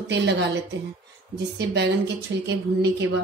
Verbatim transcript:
तेल लगा लेते हैं, जिससे बैगन के छिलके भुनने के बाद